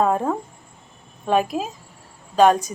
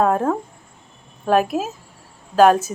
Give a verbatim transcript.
కారం అలాగే దాల్చిన